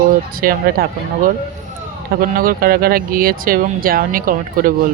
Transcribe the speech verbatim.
হচ্ছে আমরা ঠাকুরনগর ঠাকুরনগর কারা কারা গিয়েছে এবং যাওনি কমেন্ট করে বল।